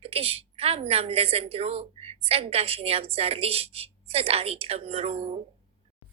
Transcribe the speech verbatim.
ፍቅሽ ካምናም ለዘንድሮ ጸጋሽን ያብዛልሽ ፈጣሪ ጨምሮ